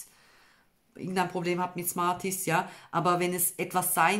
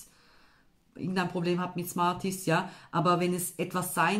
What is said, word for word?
irgendein Problem habt mit Smarties, ja, aber wenn es etwas sein